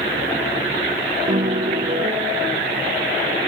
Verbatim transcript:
(no speech)